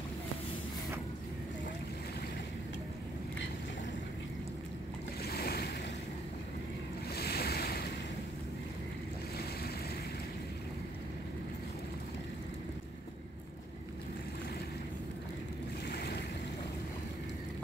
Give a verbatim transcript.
(no speech)